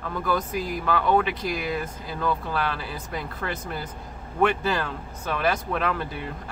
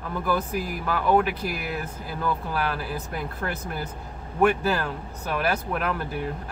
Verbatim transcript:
I'm gonna go see my older kids in North Carolina and spend Christmas with them. So that's what I'm gonna do.